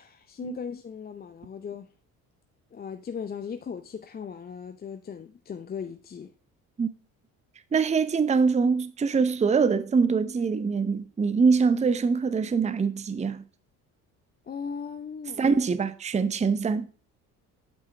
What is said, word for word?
新更新了嘛，然后就呃基本上是一口气看完了这整整个一季。嗯，那黑镜当中，就是所有的这么多季里面，你你印象最深刻的是哪一集呀、嗯，三集吧，选前三。